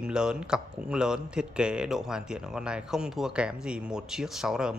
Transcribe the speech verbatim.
lớn, cọc cũng lớn, thiết kế độ hoàn thiện của con này không thua kém gì một chiếc sáu R